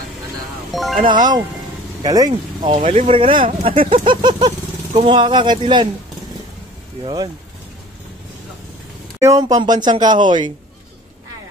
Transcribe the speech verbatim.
Anahaw. Anahaw? Galing. Oh, may libre ka na. Kumuha ka kahit ilan. Yun. Yung pambansang kahoy.